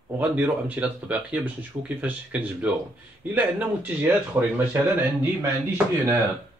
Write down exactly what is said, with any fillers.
وغنديروا امثله تطبيقيه باش نشوفوا كيفاش كنجبدوهم. الا عندنا متجهات اخرين، مثلا عندي ما عنديش لي هنا